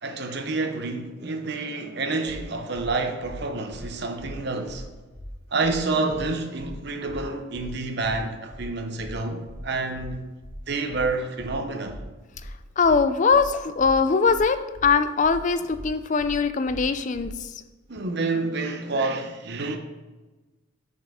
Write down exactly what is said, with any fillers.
I totally agree. The energy of a live performance is something else. I saw this incredible indie band a few months ago and they were phenomenal. Oh, was uh, who was it? I'm always looking for new recommendations. They were called Blue